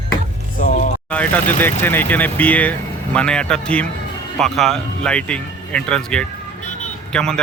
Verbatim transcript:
তো এটা যে দেখছেন এখানে বিয়ে মানে একটা থিম, পাখা, লাইটিং, এন্ট্রান্স গেট কেমন